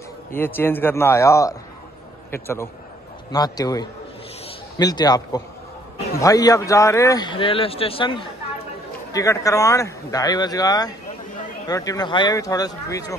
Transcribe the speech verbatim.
ये चेंज करना है यार, फिर चलो नहाते हुए मिलते हैं आपको। भाई अब जा रहे रेलवे स्टेशन टिकट करवान, ढाई बज गया है। रोटी में खाई अभी थोड़ा सा बीच में